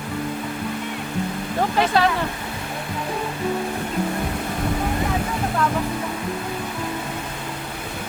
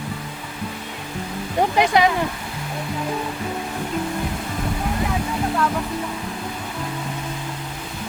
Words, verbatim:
Doon kayo sana. Doon kayo sana, nababas lang.